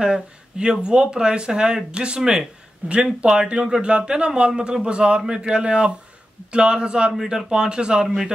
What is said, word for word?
है ये वो प्राइस है जिसमें जिन पार्टियों को दिलाते हैं ना माल, मतलब बाजार में कह लें आप चार हजार मीटर पांच हजार मीटर